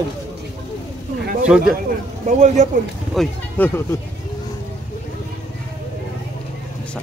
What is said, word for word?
Soldier. Bawal Japon. Oy.